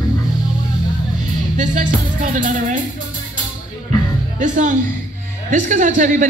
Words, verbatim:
This next song is called Another Way. This song, this goes out to everybody.